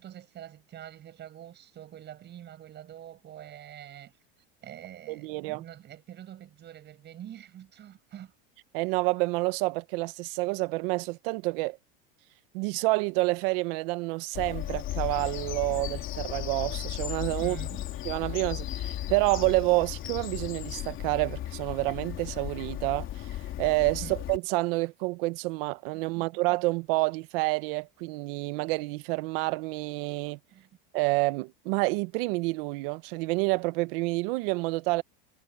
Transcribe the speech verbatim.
se sia la settimana di Ferragosto, quella prima, quella dopo, è, è, Delirio. no- è il periodo peggiore per venire, purtroppo. Eh no, vabbè, ma lo so perché è la stessa cosa per me, soltanto che di solito le ferie me le danno sempre a cavallo del Ferragosto, cioè una, una Mm. settimana prima. se- Però volevo, siccome ho bisogno di staccare perché sono veramente esaurita, eh, sto pensando che comunque, insomma, ne ho maturate un po' di ferie, quindi magari di fermarmi, ehm, ma i primi di luglio, cioè di venire proprio i primi di luglio in modo tale